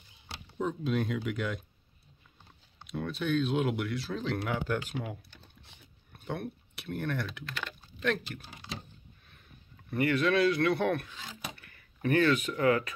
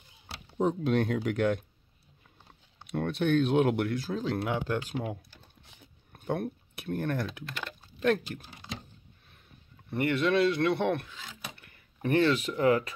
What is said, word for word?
Work with me here, big guy. I would say he's little, but he's really not that small. Don't give me an attitude. Thank you. And he is in his new home. And he is uh,